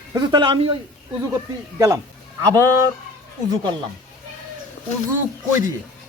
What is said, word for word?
হুজুর তাহলে আমি ওই উজু করতে গেলাম, আবার উজু করলাম। উজু কই দিয়ে?